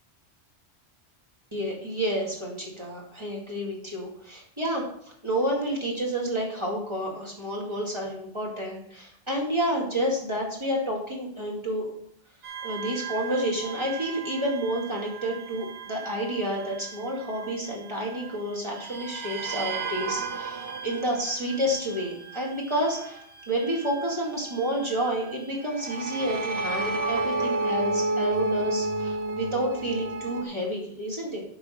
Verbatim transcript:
Yeah, yes, Vanchika, I agree with you. Yeah, no one will teach us like how go- uh, small goals are important, and yeah, just that's we are talking into uh, this conversation. I feel even more connected to the idea that small hobbies and tiny goals actually shapes our days in the sweetest way. And because when we focus on a small joy, it becomes easier to handle everything else around us without feeling too heavy, isn't it?